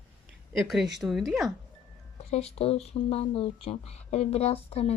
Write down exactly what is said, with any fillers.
E kreşte uyudu ya. Kreşte uyusun, ben de uyuyacağım. Evi biraz temizledim.